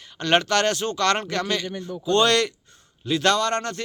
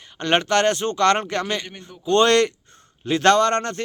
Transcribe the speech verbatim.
અને લડતા રહેશું, કારણ કે અમે કોઈ લીધાવાળા નથી.